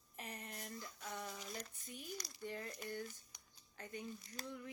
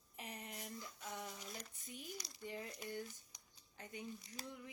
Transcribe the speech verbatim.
And uh, let's see, there is, I think, jewelry.